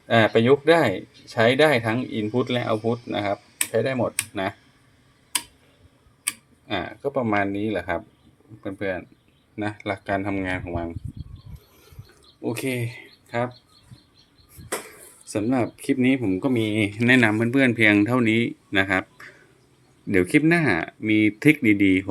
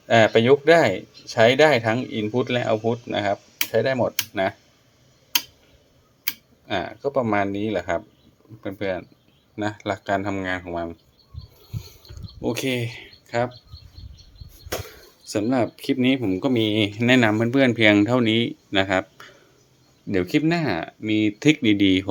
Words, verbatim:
อ่าประยุกต์ได้ใช้ได้ทั้ง input และ output นะครับใช้ได้หมดนะอ่าก็ประมาณนี้แหละครับเพื่อนๆนะหลักการทำงานของมันโอเคครับสำหรับคลิปนี้ผมก็มีแนะนำเพื่อนๆเพียงเท่านี้นะครับเดี๋ยวคลิปหน้ามีทริคดีๆ